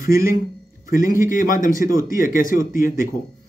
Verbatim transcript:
Feeling feeling ही के माध्यम से तो होती है। कैसे होती है देखो,